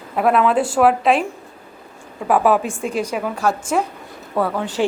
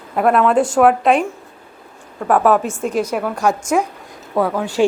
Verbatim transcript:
এখন আমাদের শোয়ার টাইম। ওর পাপা অফিস থেকে এসে এখন খাচ্ছে, ও এখন সেই